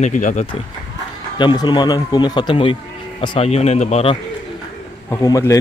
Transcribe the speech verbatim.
की इजाज़त थी। जब मुसलमानों की हुकूमत ख़त्म हुई, ईसाइयों ने दोबारा हुकूमत ले